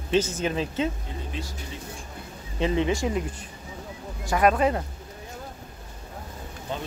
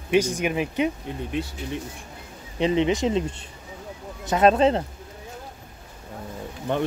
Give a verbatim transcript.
besh yuz yigirma ikki ellik besh ellik uch ellik besh ellik uch. Shahar qayerda?